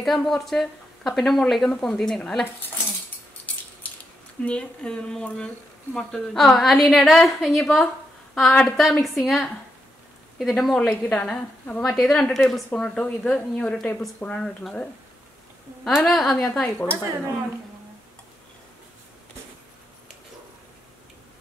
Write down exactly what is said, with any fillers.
ആകുമ്പോൾ കുറച്ച് കപ്പിന്റെ മുകളിലേക്ക് ഒന്ന് പൊന്തി നിൽക്കണം അല്ലേ. ആ അലീനയുടെ ഇനിയിപ്പോ അടുത്ത മിക്സിങ് ഇതിന്റെ മുകളിലേക്ക് ഇടാണ്. അപ്പൊ മറ്റേത് രണ്ട് ടേബിൾ സ്പൂൺ ഇട്ടു, ഇത് ഇനി ഒരു ടേബിൾ സ്പൂണാണ് ഇടുന്നത്. അങ്ങനെ അതിനകത്ത് ആയിക്കോളും.